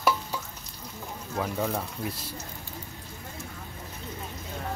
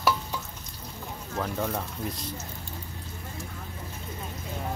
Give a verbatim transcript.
one dollar with